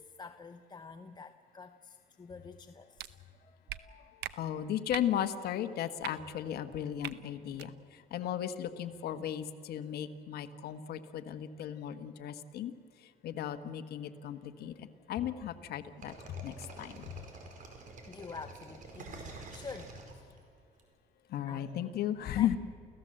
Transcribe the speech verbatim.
subtle tang that cuts through the richness. Oh, Dijon mustard, that's actually a brilliant idea. I'm always looking for ways to make my comfort food a little more interesting without making it complicated. I might have tried that next time. You absolutely should. All right, thank And you. that